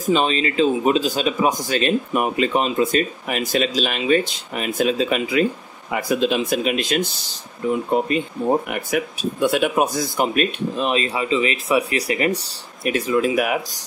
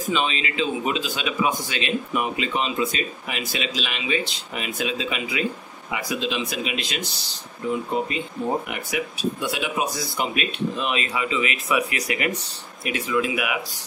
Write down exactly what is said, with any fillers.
Now you need to go to the setup process again. Now click on proceed and select the language and select the country. Accept the terms and conditions. Don't copy. More. Accept. The setup process is complete. Uh, you have to wait for a few seconds. It is loading the apps.